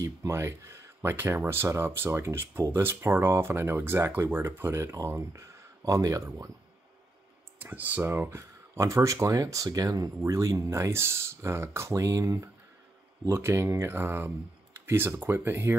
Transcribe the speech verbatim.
keep my my camera set up so I can just pull this part off and I know exactly where to put it on on the other one. So on first glance, again, really nice, uh, clean looking um, piece of equipment here.